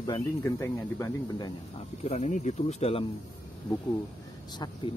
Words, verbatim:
dibanding gentengnya, dibanding bendanya. Nah, pikiran ini ditulis dalam buku Sakti.